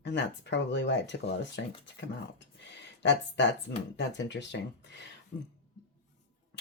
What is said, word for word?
And that's probably why it took a lot of strength to come out. That's, that's, that's interesting.